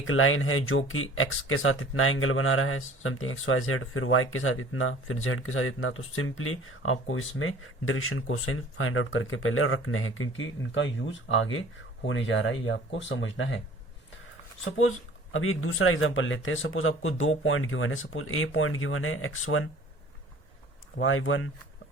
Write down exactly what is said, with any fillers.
एक लाइन है जो कि x के साथ इतना एंगल बना रहा है, समथिंग एक्स वाई जेड, फिर y के साथ इतना, फिर z के साथ इतना। तो सिंपली आपको इसमें डायरेक्शन कोसाइन फाइंड आउट करके पहले रखने हैं, क्योंकि इनका यूज आगे होने जा रहा है, ये आपको समझना है। सपोज अभी एक दूसरा एग्जांपल लेते हैं। सपोज आपको दो पॉइंट गिवन है, सपोज ए पॉइंट गिवन है एक्स वन, वाई वन